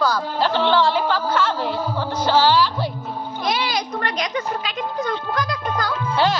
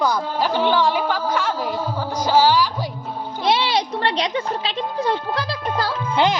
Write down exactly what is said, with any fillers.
Lollipop এখন lollipop খাবে কত শখ হয়েছে। এই তোমরা গ্যাস কাটে দিতে চাও পোকা দেখতে চাও? হ্যাঁ